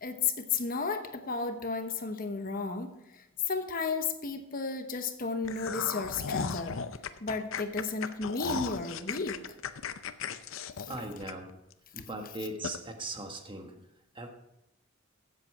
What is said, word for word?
It's it's not about doing something wrong. Sometimes people just don't notice your struggle, but that doesn't mean you're weak. I know, but it's exhausting. Ev-